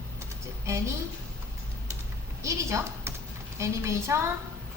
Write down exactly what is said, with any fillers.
n이 일이죠. 애니메이션